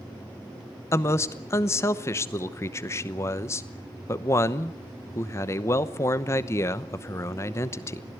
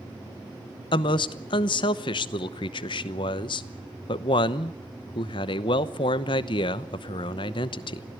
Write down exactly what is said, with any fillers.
A most unselfish little creature she was, but one who had a well-formed idea of her own identity.